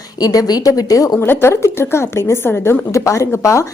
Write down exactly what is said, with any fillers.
இந்த வீட்டை விட்டு உங்களை துரத்திட்டு இருக்கா அப்படின்னு சொன்னதும், இங்க பாருங்கப்பா,